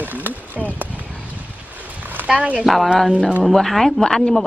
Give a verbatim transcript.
네. 다른 게. 나만은 vừa hái vừa ăn nhưng mà